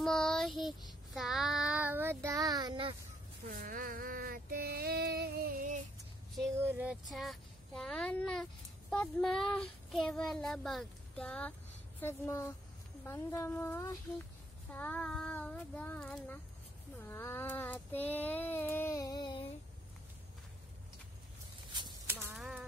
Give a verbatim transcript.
मोहि सावधान हाते श्री गुरु चरण पद्म केवल भक्त सद्मो बंद मोहि सावधान माते।